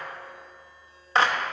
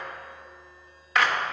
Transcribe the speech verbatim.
(no speech)